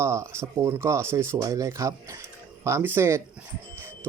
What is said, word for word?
ก็สปูนก็สวยๆเลยครับความพิเศษ